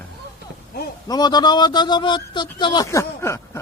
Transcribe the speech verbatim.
넘어다 넘어다 넘어다 넘어다